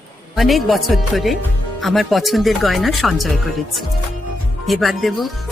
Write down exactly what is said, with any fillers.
অনেক বছর ধরে আমার পছন্দের গয়না সঞ্চয় করেছি, এবার দেব